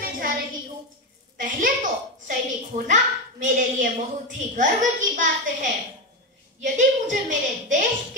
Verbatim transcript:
मैं जा रही हूँ। पहले तो सैनिक होना मेरे लिए बहुत ही गर्व की बात है। यदि मुझे मेरे देश